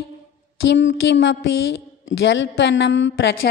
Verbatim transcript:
किं किमपि जल्पनं प्रचलति।